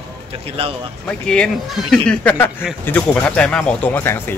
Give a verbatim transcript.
จะกินเหล้าเหรอไม่กินชินจูกุประทับใจมากบอกตรงว่าแสงสี